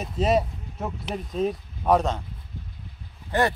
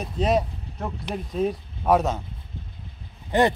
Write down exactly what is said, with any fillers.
diye çok güzel bir şehir Ardahan. Evet,